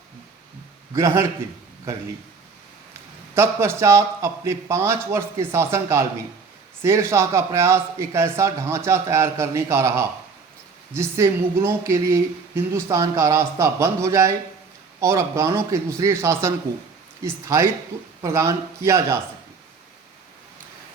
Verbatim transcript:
ग्रहण कर ली। तत्पश्चात अपने पाँच वर्ष के शासनकाल में शेर शाह का प्रयास एक ऐसा ढांचा तैयार करने का रहा जिससे मुगलों के लिए हिंदुस्तान का रास्ता बंद हो जाए और अफगानों के दूसरे शासन को स्थायित्व प्रदान किया जा सके।